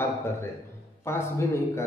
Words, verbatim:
कर रहे हैं, पास भी नहीं कर